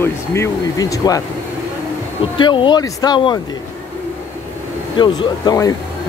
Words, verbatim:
dois mil e vinte e quatro. O teu olho está onde? Teus estão aí.